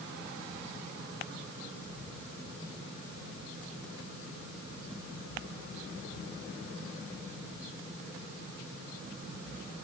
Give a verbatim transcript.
(no speech)